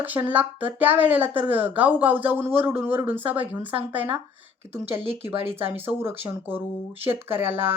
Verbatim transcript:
लक्षण लागतं त्यावेळेला तर गावगाव जाऊन वरडून वरडून सभा घेऊन सांगताय ना की तुमच्या लेकीबाळीचं आम्ही संरक्षण करू, शेतकऱ्याला